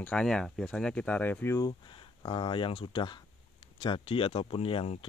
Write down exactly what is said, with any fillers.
Angkanya biasanya kita review uh, yang sudah jadi ataupun yang